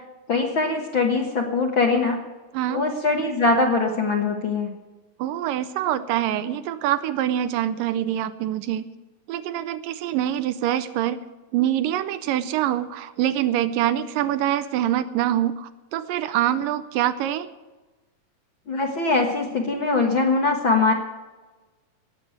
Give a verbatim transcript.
कई सारी studies support करें ना, हाँ। वो स्टडीज ज्यादा भरोसेमंद होती है। ओह! ऐसा होता है। ये तो काफ़ी बढ़िया जानकारी दी आपने मुझे। लेकिन अगर किसी नई रिसर्च पर मीडिया में चर्चा हो, लेकिन वैज्ञानिक समुदाय सहमत ना हो, तो फिर आम लोग क्या करें? वैसे ऐसी स्थिति में उलझन होना सामान्य